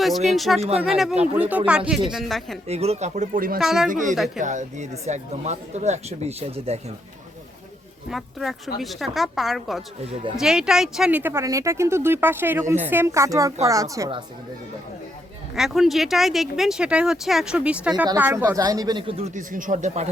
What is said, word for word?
Screenshot করবেন এবং দ্রুত পাঠিয়ে দিবেন। দেখেন এগুলো কাপড়ের পরিমাণ দিয়ে দিছি একদম মাত্র একশো বিশ এই যে দেখেন মাত্র একশো বিশ টাকা পার গজ। যেটা ইচ্ছা নিতে পারেন। এটা কিন্তু দুই পাশে এরকম সেম কাটওয়ার্ক করা আছে। এখন যেটাই দেখবেন সেটাই হচ্ছে একশো বিশ টাকা পার গজ। যাই নেবেন একটু দ্রুত স্ক্রিনশট দিয়ে